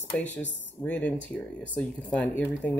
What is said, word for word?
spacious red interior, so you can find everything